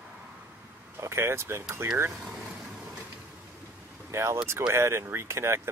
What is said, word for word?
Okay, it's been cleared. Now let's go ahead and reconnect the